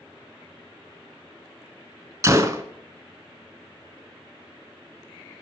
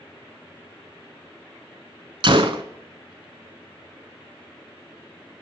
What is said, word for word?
(no speech)